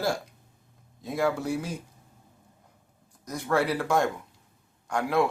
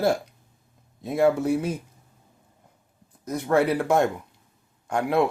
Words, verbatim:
up. You ain't gotta believe me. It's right in the Bible. I know